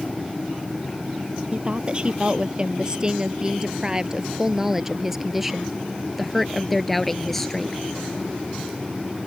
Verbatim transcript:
She thought that she felt with him the sting of being deprived of full knowledge of his condition, the hurt of their doubting his strength.